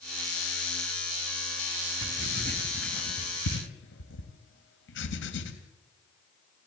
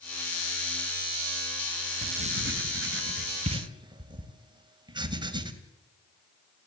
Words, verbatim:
(no speech)